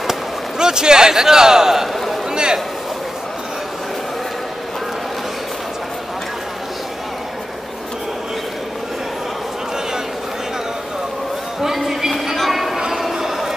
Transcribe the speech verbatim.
그렇지. 됐다. 끝내.